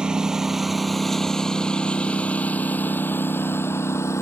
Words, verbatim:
(no speech)